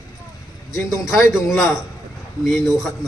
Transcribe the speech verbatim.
jing dong thai dong la mi nu khat